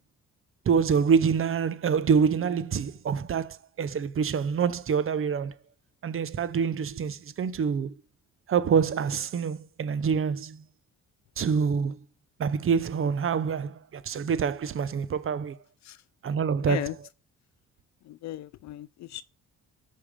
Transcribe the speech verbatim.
towards the original uh, the originality of that uh, celebration, not the other way around, and then start doing those things. It's going to help us as you know, in Nigerians, to navigate on how we are, we are to celebrate our Christmas in a proper way and all of that. Yes, I get your point. It